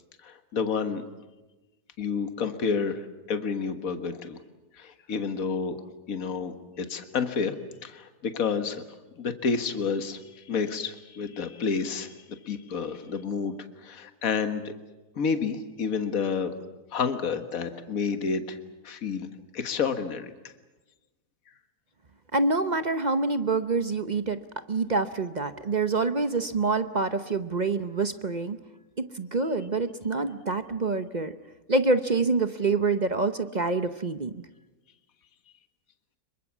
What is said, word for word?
The one you compare every new burger to, even though you know it's unfair because the taste was mixed with the place, the people, the mood, and maybe even the hunger that made it feel extraordinary. And no matter how many burgers you eat at, eat after that, there's always a small part of your brain whispering, "It's good, but it's not that burger." Like you're chasing a flavor that also carried a feeling.